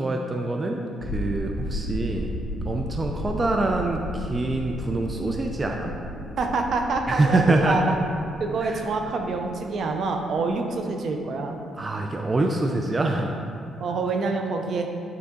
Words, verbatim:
좋아했던 거는 그 혹시 엄청 커다란 긴 분홍 소세지 알아? 그거의 정확한 명칭이 아마 어육 소세지일 거야. 아, 이게 어육 소세지야? 어, 왜냐면 거기에